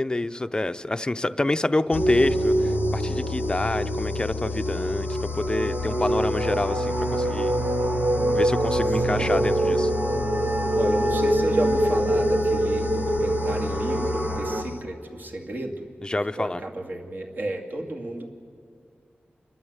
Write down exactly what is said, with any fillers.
entender isso até, assim, também saber o contexto, a partir de que idade, como é que era a tua vida antes, pra poder ter um panorama geral, assim, pra conseguir ver se eu consigo me encaixar dentro disso. Olha, eu não sei se você já ouviu falar daquele documentário e livro, The Secret, O Segredo. Já ouvi falar. Capa vermelha. É, todo mundo